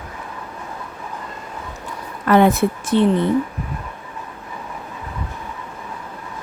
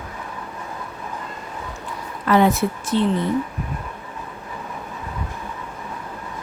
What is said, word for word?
আর আছে চিনি,